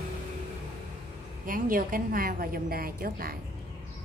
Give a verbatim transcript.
gắn vô cánh hoa và dùng đài chốt lại.